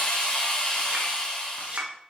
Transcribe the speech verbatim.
(no speech)